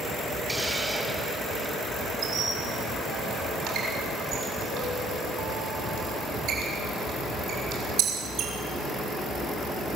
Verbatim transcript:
(no speech)